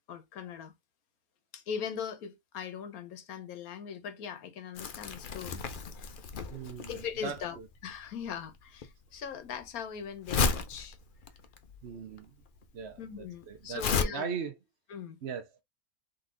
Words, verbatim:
or Kannada. Even though if I don't understand the language, but yeah, I can understand the story Mm, if it is that's dubbed. good. Yeah. So that's how even they watch. Mm, yeah, that's Mhm. great. So That's great. yeah. I, Mm. yes.